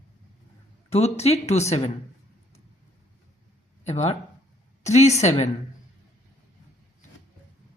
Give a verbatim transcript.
Two three two seven. এবার three seven